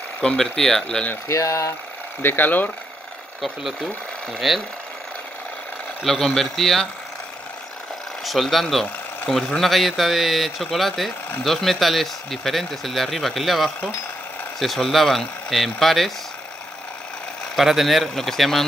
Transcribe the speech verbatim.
convertía la energía de calor, cógelo tú, Miguel, lo convertía soldando como si fuera una galleta de chocolate, dos metales diferentes, el de arriba que el de abajo, se soldaban en pares para tener lo que se llaman